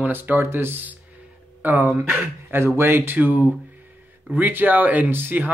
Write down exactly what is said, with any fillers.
I want to start this um, as a way to reach out and see how